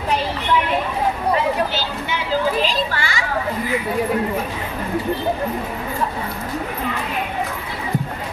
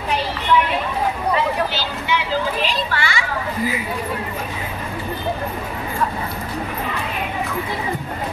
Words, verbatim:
ಹೇಳಿಮ್ಮ